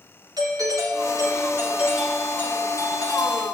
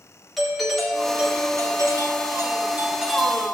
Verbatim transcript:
(no speech)